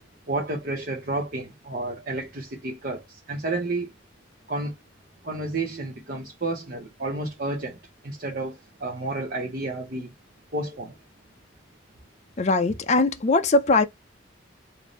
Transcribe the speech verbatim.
water pressure dropping or electricity cuts, and suddenly con- conversation becomes personal, almost urgent, instead of a moral idea we postponed. Right. And what surprised